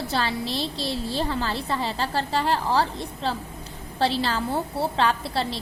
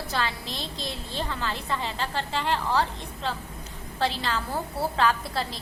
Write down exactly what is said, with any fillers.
जानने के लिए हमारी सहायता करता है और इस परिणामों को प्राप्त करने